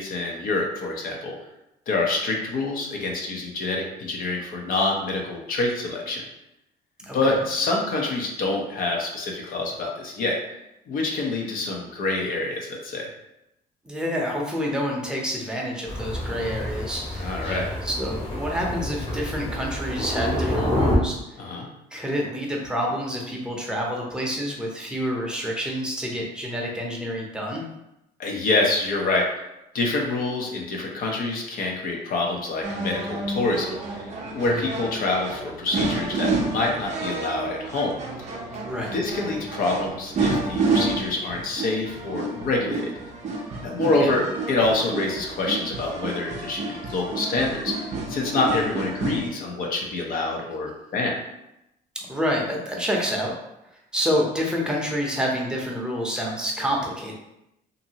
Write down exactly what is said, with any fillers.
In Europe, for example, there are strict rules against using genetic engineering for non medical trait selection. Okay. But some countries don't have specific laws about this yet, which can lead to some gray areas, let's say. Yeah, hopefully no one takes advantage of those gray areas. All right. So, what happens if different countries have different rules? Uh-huh. Could it lead to problems if people travel to places with fewer restrictions to get genetic engineering done? Uh, Yes, you're right. Different rules in different countries can create problems like medical tourism, where people travel for procedures that might not be allowed at home. Right. This can lead to problems if the procedures aren't safe or regulated. Okay. Moreover, it also raises questions about whether there should be global standards, since not everyone agrees on what should be allowed or banned. Right, that, that checks out. So, different countries having different rules sounds complicated.